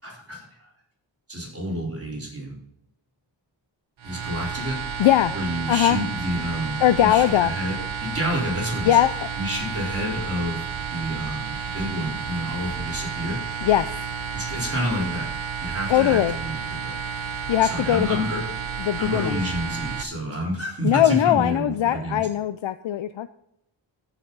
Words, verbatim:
Just old, old eighties game. Is Galactica? Yeah. Where you uh-huh. shoot the um, or Galaga. Head, Galaga, that's what it yep. is. You shoot the head of the um, big one and then all of them disappear. Yes. It's, it's kind of like that. You have totally. To you have Sorry, to go I'm, to the, I'm, the beginning. I'm Gen Z, so I'm no, no, I know exactly. I know exactly what you're talking.